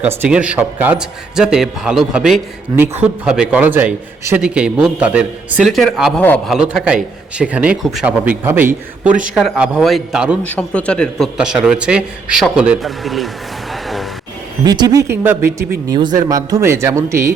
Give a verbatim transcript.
কাস্টিংয়ের সব কাজ যাতে ভালোভাবে নিখুঁতভাবে করা যায় সেদিকেই মন তাদের। সিলেটের আবহাওয়া ভালো থাকায় সেখানে খুব স্বাভাবিকভাবেই পরিষ্কার আবহাওয়ায় দারুণ সম্প্রচারের প্রত্যাশা রয়েছে সকলের। বিটিভি কিংবা বিটিভি নিউজের মাধ্যমে যেমনটি